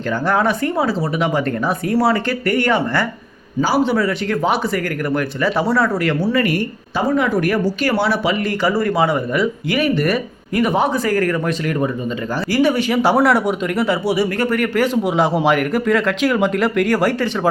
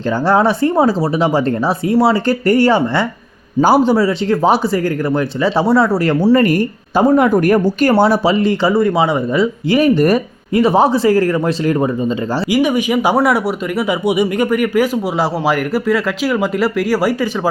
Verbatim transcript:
ஆனால் சீமானுக்கு மட்டும்தான் பார்த்தீங்கன்னா சீமானுக்கே தெரியாமல் நாம் தமிழர் கட்சிக்கு வாக்கு சேகரிக்கிற முயற்சியில் தமிழ்நாட்டுடைய முன்னணி தமிழ்நாட்டுடைய முக்கியமான பள்ளி கல்லூரி மாணவர்கள் இணைந்து இந்த வாக்கு சேகரிக்கிற முயற்சியில் ஈடுபட்டு வந்துட்டு இருக்காங்க. இந்த விஷயம் தமிழ்நாடு பொறுத்த வரைக்கும் தற்போது மிகப்பெரிய பேசும் பொருளாகவும் மாறி இருக்கு. பிற கட்சிகள் மத்தியில் பெரிய வைத்தறிச்சல்